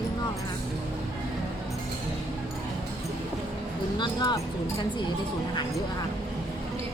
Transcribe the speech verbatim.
ข้างนอกนะคะอื่นนั่นก็ศูนย์ชั้นสี่จะศูนย์อาหารเยอะค่ะ